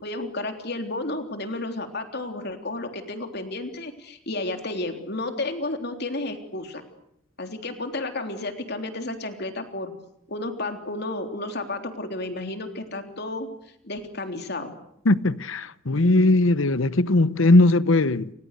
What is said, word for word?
Voy a buscar aquí el bono, ponerme los zapatos, recojo lo que tengo pendiente y allá te llevo. No tengo, no tienes excusa. Así que ponte la camiseta y cámbiate esa chancleta por unos, pan, unos, unos zapatos porque me imagino que estás todo descamisado. Uy, de verdad que con ustedes no se puede.